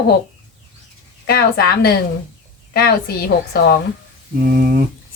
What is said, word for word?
หกเก้าสามหนึ่งเก้าสี่หกสองอืม